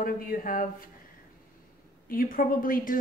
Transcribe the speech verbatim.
A lot of you have, you probably didn't